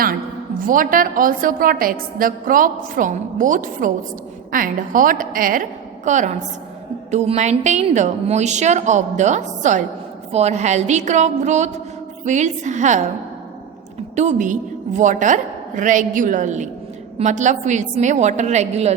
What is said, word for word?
plant. Water also protects the crop from both frost and hot air currents to maintain the moisture of the soil. For healthy crop growth, fields have to be water regularly. मतलब fields में water regular